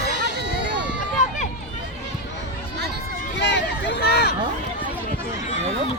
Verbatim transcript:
어?